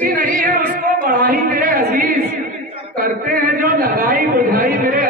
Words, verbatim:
नहीं है उसको बढ़ाई मेरे अजीज, करते हैं जो लगाई बुझाई मेरे